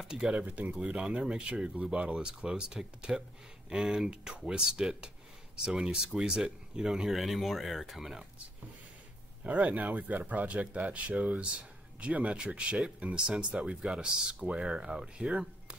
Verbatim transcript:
After you got everything glued on there, make sure your glue bottle is closed. Take the tip and twist it so when you squeeze it you don't hear any more air coming out. Alright, now we've got a project that shows geometric shape in the sense that we've got a square out here.